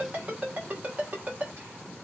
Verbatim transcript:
(no speech)